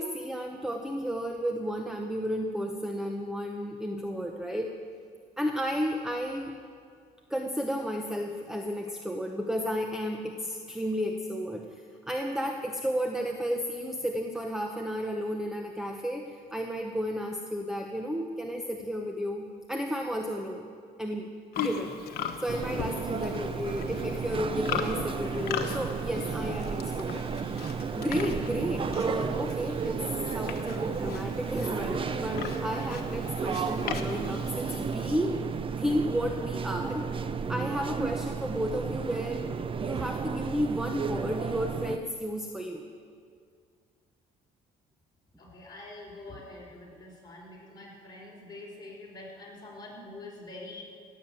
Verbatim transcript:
See, I'm talking here with one ambivalent person and one introvert, right? And I, I consider myself as an extrovert because I am extremely extrovert. I am that extrovert that if I see you sitting for half an hour alone in a cafe, I might go and ask you that, you know, can I sit here with you? And if I'm also alone, I mean, given. So I might ask you that, okay, if, if you're okay, can I sit with you? So yes, I am extrovert. Great, great. Uh, okay, it sounds a bit dramatic as well, but I have next question following up. Since we think what we are, I have a question for both of you where you have to give me one word your friends use for you. Okay, I'll go ahead with this one because my friends they say that I'm someone who is very